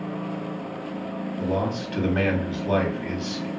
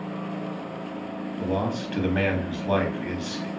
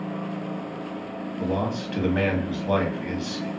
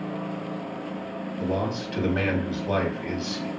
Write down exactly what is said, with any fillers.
A loss to the man whose life is